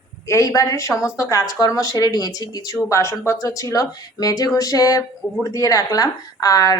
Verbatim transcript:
এইবারের সমস্ত কাজকর্ম সেরে নিয়েছি। কিছু বাসনপত্র ছিল, মেজে ঘষে উপর দিয়ে রাখলাম। আর